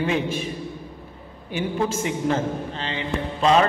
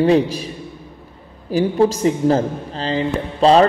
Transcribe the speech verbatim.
image, input signal and part